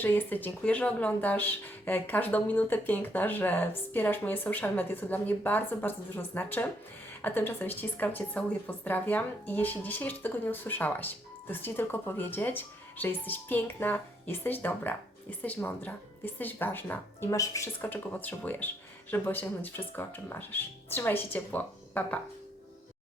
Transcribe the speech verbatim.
że jesteś, dziękuję, że oglądasz każdą minutę piękna, że wspierasz moje social media, to dla mnie bardzo, bardzo dużo znaczy. A tymczasem ściskam Cię, całuję, pozdrawiam i jeśli dzisiaj jeszcze tego nie usłyszałaś, to chcę Ci tylko powiedzieć, że jesteś piękna, jesteś dobra, jesteś mądra, jesteś ważna i masz wszystko, czego potrzebujesz, żeby osiągnąć wszystko, o czym marzysz. Trzymaj się ciepło, pa pa!